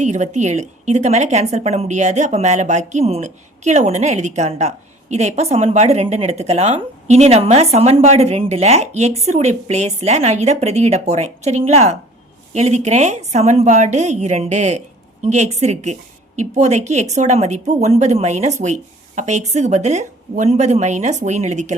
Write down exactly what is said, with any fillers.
இருபத்தி ஏழு. இதுக்கு மேலே கேன்சல் பண்ண முடியாது. அப்போ மேலே பாக்கி மூணு, கீழே ஒன்றுனா எழுதிக்காண்டா. இதை இப்போ சமன்பாடு ரெண்டுன்னு எடுத்துக்கலாம். இனி நம்ம சமன்பாடு ரெண்டுல எக்ஸுடைய பிளேஸ்ல நான் இதை பிரதியிட போறேன். சரிங்களா, எழுதிக்கிறேன். சமன்பாடு இரண்டு, இங்கே எக்ஸ் இருக்கு. இப்போதைக்கு எக்ஸோட மதிப்பு ஒன்பது மைனஸ் ஒய். அப்போ எக்ஸுக்கு பதில் ஒன்பது மைனஸ் ஒய்ன்னு எழுதிக்கலாம்.